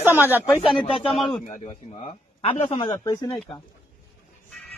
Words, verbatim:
समाजात पैसा नाही त्याच्यामुळे आपल्या समाजात पैसे नाही का?